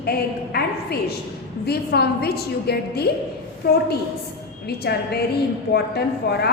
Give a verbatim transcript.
egg and fish, we, from which you get the proteins, which are very important for our